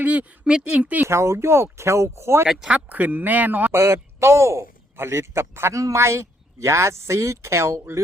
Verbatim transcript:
ลีมิดอิงตี้แถวโยกแถวโค้ยกระชับขึ้นแน่นอนเปิดโต้ผลิตภัณฑ์ใหม่ยาสีแขว